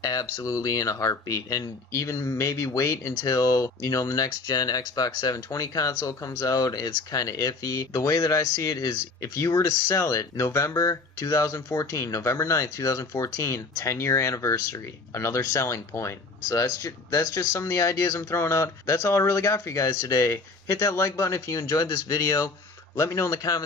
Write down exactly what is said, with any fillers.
absolutely in a heartbeat, and even maybe wait until, you know, the next gen Xbox seven twenty console comes out. It's kind of iffy. The way that I see it is, if you were to sell it November two thousand fourteen, November ninth two thousand fourteen, ten year anniversary, another selling point. So that's just, that's just some of the ideas I'm throwing out. That's all I really got for you guys today. Hit that like button if you enjoyed this video. Let me know in the comments